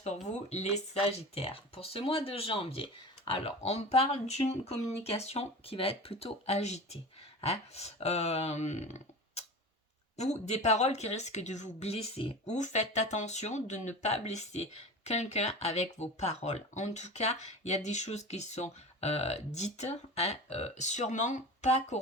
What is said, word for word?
pour vous les Sagittaires pour ce mois de janvier. Alors, on parle d'une communication qui va être plutôt agitée, hein, euh, ou des paroles qui risquent de vous blesser, ou faites attention de ne pas blesser quelqu'un avec vos paroles. En tout cas, il y a des choses qui sont euh, dites, hein, euh, sûrement pas correctes.